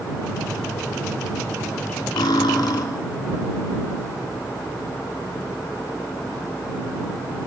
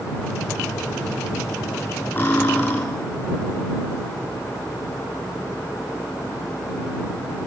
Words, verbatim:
(no speech)